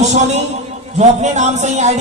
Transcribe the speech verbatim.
जो अपने नाम से ही आईडी